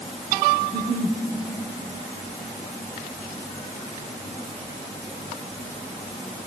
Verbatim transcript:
(no speech)